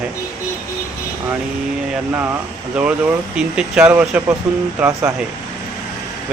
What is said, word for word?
आणि यांना जवळजवळ तीन ते चार वर्षापासून त्रास आहे.